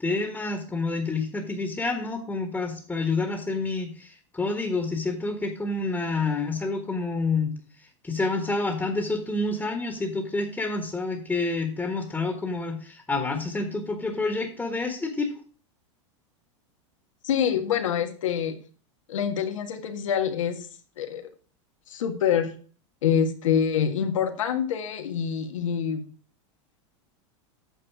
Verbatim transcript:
temas como de inteligencia artificial, ¿no? Como para, para ayudar a hacer mi códigos y siento que es como una, es algo como que se ha avanzado bastante esos últimos años y tú crees que ha avanzado, que te ha mostrado como avances en tu propio proyecto de ese tipo. Sí, bueno, este, la inteligencia artificial es eh, súper este, importante y, y